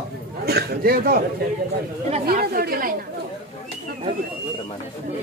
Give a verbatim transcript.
जे त